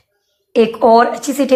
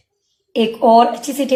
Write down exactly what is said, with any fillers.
एक और अच्छी सी